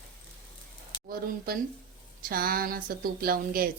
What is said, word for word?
वरून पण छान असं तूप लावून घ्यायचं.